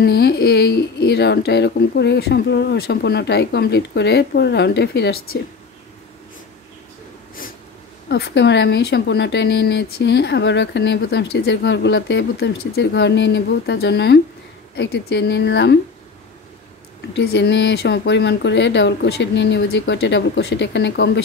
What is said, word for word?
এই এই রাউন্ডটা এরকম করে সম্পূর্ণটাই কমপ্লিট করে পরের রাউন্ডে ফিরে আসছে। অফ ক্যামেরা আমি সম্পূর্ণটাই নিয়ে নিয়েছি। আবার এখানে বোতাম স্টিচের ঘরগুলোতে বোতাম স্টিচের ঘর নিয়ে নেব। তার জন্য একটি চেন নিয়ে নিলাম। একটি চেন নিয়ে সম পরিমাণ করে ডাবল ক্রোশেট নিয়ে নেব। যে কয়টা ডাবল ক্রোশেট এখানে কম বেশি